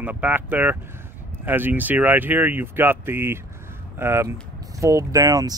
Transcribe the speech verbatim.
On the back there, as you can see right here, you've got the um, fold down